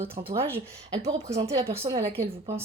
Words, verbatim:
votre entourage, elle peut représenter la personne à laquelle vous pensez.